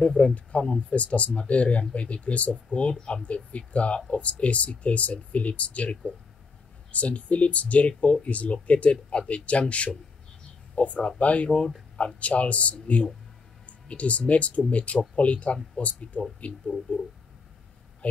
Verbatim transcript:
Reverend Canon Festus Madere, and by the grace of God, I'm the vicar of A C K Saint Philip's Jericho. Saint Philip's Jericho is located at the junction of Rabbi Road and Charles New. It is next to Metropolitan Hospital in Buruburu.